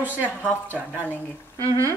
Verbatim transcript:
उससे हाफ चाट डालेंगे।